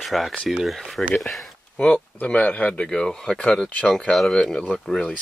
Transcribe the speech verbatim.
tracks either, frigate. Well, the mat had to go. I cut a chunk out of it and it looked really